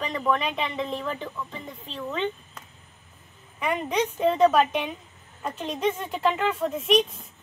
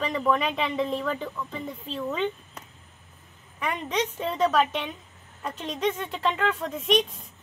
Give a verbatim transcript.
open the bonnet and the lever to open the fuel. And this is the button. Actually, this is the control for the seats.